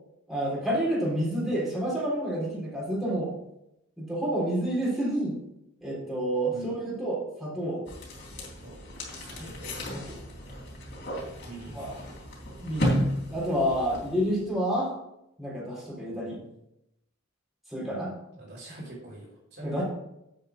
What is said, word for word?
あの借りると水でシャバシャバのものができるのか、それとも、えっと、ほぼ水入れずに、えっと、醤油と砂糖、あとは入れる人はなんかだしとか入れたりするかな。だしは結構いいよ。